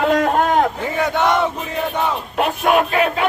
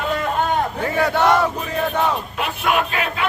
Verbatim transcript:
ভেঙে দাও, গুড়িয়ে দাও।